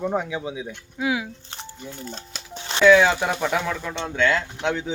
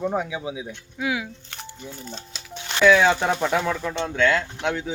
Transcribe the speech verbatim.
ಹಂಗೆ ಬಂದಿದೆ. ಏನಿಲ್ಲ ಆ ತರ ಪಟ ಮಾಡ್ಕೊಂಡು ಅಂದ್ರೆ ನಾವಿದು